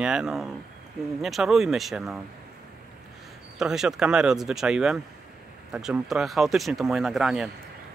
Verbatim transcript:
Nie, no, nie czarujmy się, no. Trochę się od kamery odzwyczaiłem, także trochę chaotycznie to moje nagranie